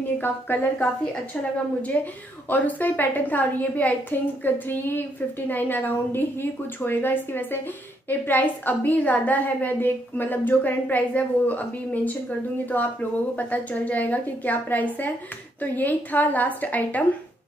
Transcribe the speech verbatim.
ये का कलर काफ़ी अच्छा लगा मुझे और उसका ही पैटर्न था और ये भी I think three fifty nine around ही कुछ होएगा। इसकी वजह से ये प्राइस अभी ज़्यादा है, मैं देख मतलब जो करंट प्राइस है वो अभी मेंशन कर दूंगी तो आप लोगों को पता चल जाएगा कि क्या प्राइस है। तो यही था लास्ट आइटम